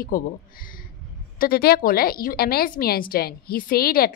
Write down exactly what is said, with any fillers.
কি ক'ব তো তেতিয়া ক'লে you amaze me Einstein he said at